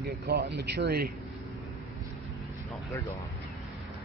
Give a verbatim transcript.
Get caught in the tree. Oh, they're gone.